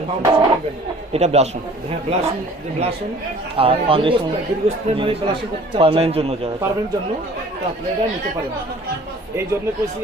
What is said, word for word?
foundation করবেন এটা ব্লাশন হ্যাঁ ব্লাশন ব্লাশন আর ফাউন্ডেশন দীর্ঘস্থায়ী মানে ব্লাশন পার্মানেন্ট জন্য যারা পার্মানেন্ট জন্য তো আপনি এটা নিতে পারেন এই জন্য কইছি